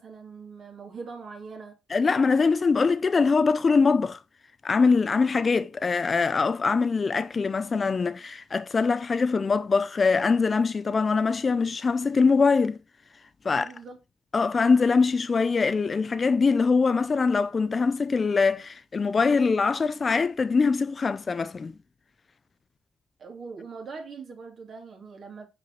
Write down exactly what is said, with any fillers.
مثلا موهبة معينة؟ لا، ما انا زي مثلا بقول لك كده، اللي هو بدخل المطبخ، اعمل اعمل حاجات، آه، آه، اقف اعمل اكل مثلا، اتسلى في حاجه في المطبخ، آه، انزل امشي. طبعا وانا ماشيه مش همسك الموبايل. ف بالظبط. اه فانزل امشي شويه. ال- الحاجات دي اللي هو مثلا لو كنت همسك ال- الموبايل عشر ساعات، تديني همسكه خمسه مثلا. و- وموضوع الريلز برضو ده، يعني لما